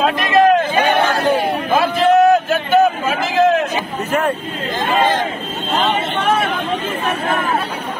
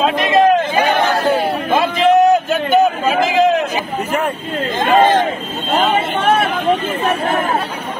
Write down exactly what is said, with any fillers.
Party के Bharatiya Janata party के विजय।